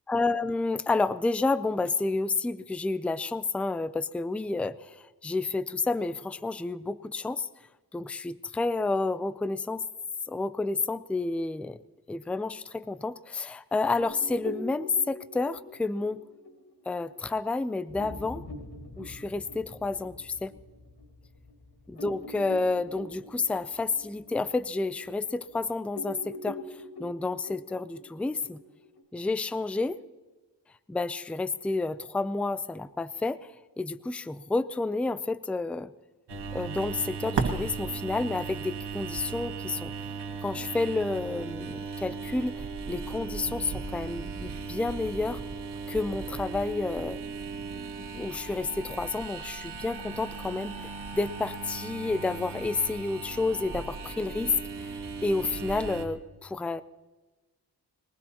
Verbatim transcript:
Hem, alors déjà, bon, bah, c'est aussi vu que j'ai eu de la chance, hein, heu, parce que oui, heu, j'ai fait tout ça, mais franchement, j'ai eu beaucoup de chance. Donc je suis très, heu, reconnaissance reconnaissante et et vraiment je suis très contente. Heu, alors c'est le même secteur que mon, heu, travail, mais d'avant, où je suis restée trois ans, tu sais? Donc heu, donc du coup, ça a facilité en fait, j'ai je suis restée trois ans dans un secteur, donc dans le secteur du tourisme. J'ai changé. Bah, je suis restée, heu, trois mois, ça l'a pas fait et du coup, je suis retournée en fait, heu heu, dans le secteur du tourisme au final, mais avec des conditions qui sont quand je fais le, mmh, calcul, les conditions sont quand même bien meilleures que mon travail, heu, où je suis restée trois ans, donc je suis bien contente quand même d'être partie et d'avoir essayé autre chose et d'avoir pris le risque et au final, heu, pour, heu